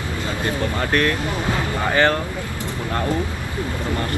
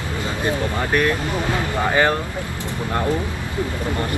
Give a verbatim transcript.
dengan tim Pom H D, K L maupun A U termasuk